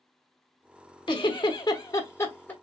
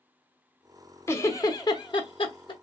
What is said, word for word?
(no speech)